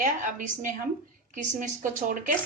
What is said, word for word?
अब इसमें हम किशमिश को छोड़ के